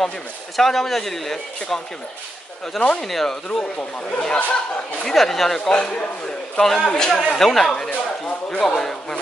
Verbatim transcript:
ဖြစ်မယ်တခြားအကြောင်းပြချက်တွေလည်းဖြစ်ကောင်းဖြစ်မယ်အဲကျွန်တော်အနေနဲ့ကတော့သူတို့အပေါ်မှာအမြင်ကဒီတဲ့တင်ကြတဲ့ကောင်းကောင်းလဲမှုတွေလုံးနိုင်မယ်တဲ့ဒီရွေးကောက်ပွဲဝင်